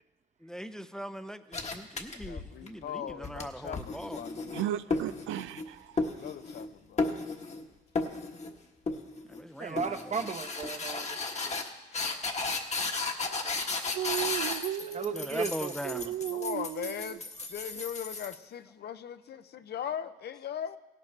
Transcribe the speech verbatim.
Yeah, he just fell in like he, he, he, he, need, he need to learn how to hold the ball. Another tackle, bro. A lot of fumbling going on. Look at the elbows down. Come on, man. Derrick Henry only got six rushing attempts, six yards, eight yards.